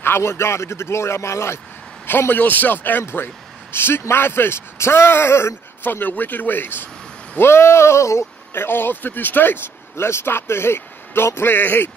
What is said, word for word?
I want God to get the glory out of my life. Humble yourself and pray. Seek my face. Turn from their wicked ways. Whoa! In all fifty states, let's stop the hate. Don't play a hate.